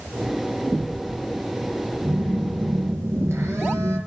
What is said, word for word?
(no speech)